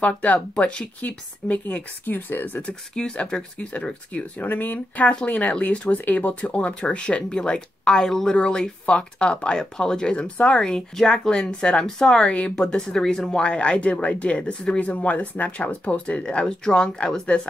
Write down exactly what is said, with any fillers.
fucked up, but she keeps making excuses. It's excuse after excuse after excuse, you know what I mean? Kathleen at least was able to own up to her shit and be like, I literally fucked up. I apologize. I'm sorry. Jacqueline said, I'm sorry, but this is the reason why I did what I did. This is the reason why the Snapchat was posted. I was drunk. I was this.